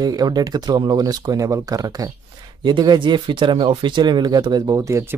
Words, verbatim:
Update के through हम लोगों ने इसको इनेबल कर रखा है। ये देखिए ये फीचर हमें ऑफिशियली मिल गया, तो गाइस बहुत ही अच्छी